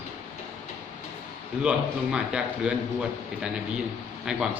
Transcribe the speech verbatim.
ลดลงมาจากเดือนทวดปิตานาบีให้ความ